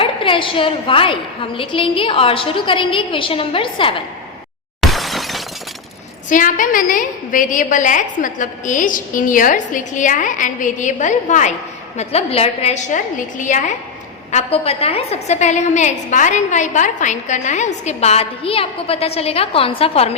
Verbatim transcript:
Blood pressure Y हम लिख लेंगे और शुरू करेंगे क्वेश्चन नंबर सेवन। सो यहाँ पे मैंने वेरिएबल एक्स मतलब एज इन ईयर्स लिख लिया है एंड वेरिएबल वाई मतलब ब्लड प्रेशर लिख लिया है। आपको पता है सबसे पहले हमें x bar and Y bar find करना है, उसके बाद ही आपको पता चलेगा कौन सा फॉर्मूला